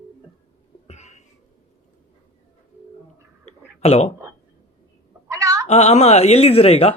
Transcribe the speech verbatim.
Hello. Hello. ಅಮ್ಮ ಎಲ್ಲಿದ್ದೀರಾ ಈಗ?